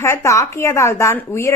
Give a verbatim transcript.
தாக்கியதால் தான் உயிரிழந்தார்.